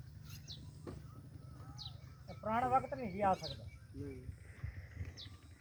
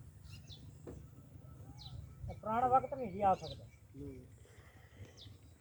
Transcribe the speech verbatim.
ਪੁਰਾਣਾ ਵਕਤ ਨਹੀਂ ਜੀ ਆ ਸਕਦਾ।